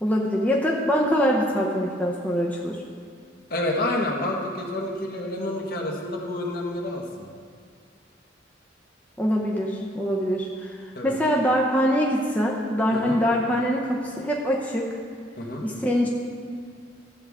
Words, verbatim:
Olabilir. Ya da bankalar bir tatilden sonra açılır. Evet, aynen. Banka gece on iki ile öğlen on iki arasında bu önlemleri alsın. Olabilir, olabilir. Evet. Mesela darphaneye gitsen, dar, hani darphanenin kapısı hep açık. Hı hı. İsteyen